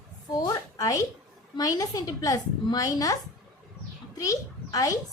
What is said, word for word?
four i minus into plus minus three i